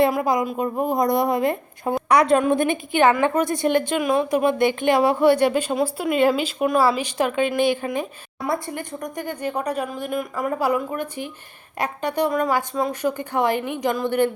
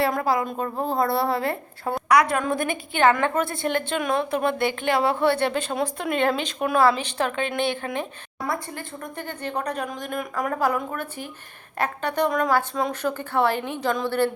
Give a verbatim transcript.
আমরা পালন করব ঘরোয়াভাবে। আর জন্মদিনে কী কী রান্না করেছি ছেলের জন্য তোমরা দেখলে অবাক হয়ে যাবে। সমস্ত নিরামিষ, কোনো আমিষ তরকারি নেই এখানে। আমার ছেলে ছোট থেকে যে কটা জন্মদিনে আমরা পালন করেছি একটাতেও আমরা মাছ মাংসকে খাওয়াইনি জন্মদিনের